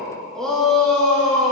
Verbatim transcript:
Oh!